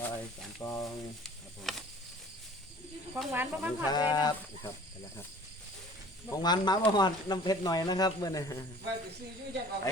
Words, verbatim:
ไปสามกองครับผมของหวานประมาณพันเลยนะครับครับแล้วครับของหวานมาประมาณน้ำเพชรหน่อยนะครับเมื่อไหร่